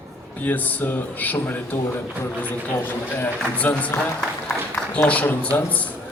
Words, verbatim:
Pjesë shumë meritore për rezultatin e Nxënësve, Toshër Nxënës.